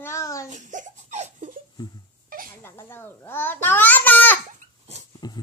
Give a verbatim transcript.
ngon. Đau lắm.